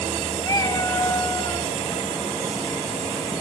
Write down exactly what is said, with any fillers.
(no speech)